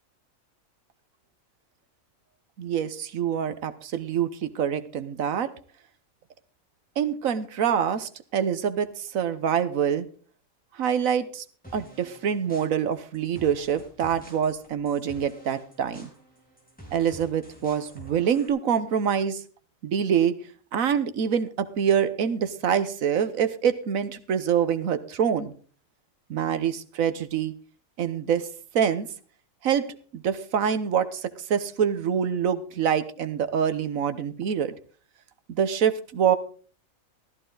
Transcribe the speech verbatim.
Yes, you are absolutely correct in that. In contrast, Elizabeth's survival highlights a different model of leadership that was emerging at that time. Elizabeth was willing to compromise, delay, and even appear indecisive if it meant preserving her throne. Mary's tragedy, in this sense, helped define what successful rule looked like in the early modern period. The shift was